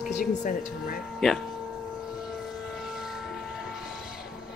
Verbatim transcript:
Because you can send it to him, right? Yeah.